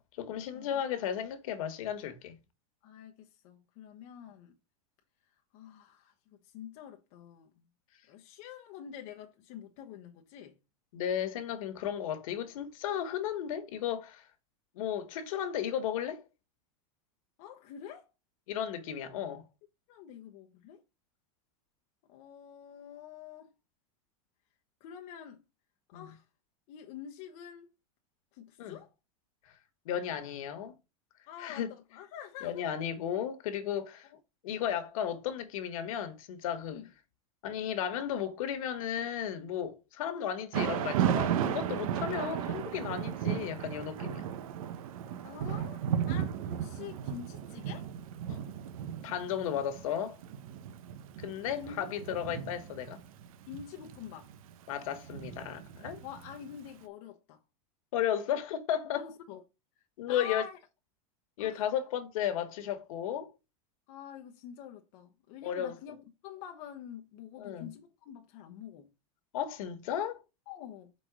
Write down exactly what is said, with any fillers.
조금 신중하게 잘 생각해봐. 시간 줄게. 알겠어. 그러면, 아, 이거 진짜 어렵다. 쉬운 건데 내가 지금 못하고 있는 거지? 내 생각엔 그런 것 같아. 이거 진짜 흔한데? 이거 뭐 출출한데 이거 먹을래? 아, 그래? 이런 느낌이야. 어. 그런데 이거 먹을래? 어, 그러면, 음. 아, 이 음식은 응. 국수? 면이 아니에요. 아, 맞다. 면이 아니고 그리고 어, 이거 약간 어떤 느낌이냐면 진짜 그 응. 아니 라면도 못 끓이면은 뭐 사람도 아니지 이런 말처럼 이것도 못하면 한국인 아니지 약간 이런 느낌이야. 어? 아, 혹시 김치찌개? 반 정도 맞았어. 근데 김, 밥이 들어가 있다 했어 내가. 김치볶음밥. 맞았습니다. 와, 아, 근데 이거 어려웠다. 어려웠어? 어려웠어. 이거 열, 아, 열다섯 아, 번째 맞추셨고 아, 이거 진짜 어렵다. 왜냐면 나 어려웠어. 그냥 볶음밥은 먹어도 응. 김치볶음밥 잘 안 먹어. 아 진짜? 어.